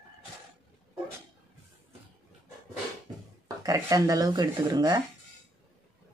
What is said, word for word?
கரெக்டாக இந்த அளவுக்கு எடுத்துக்கிறோங்க.